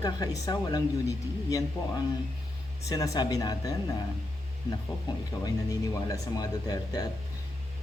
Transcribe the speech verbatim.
Kakaisa, walang unity. Yan po ang sinasabi natin na, nako, kung ikaw ay naniniwala sa mga Duterte at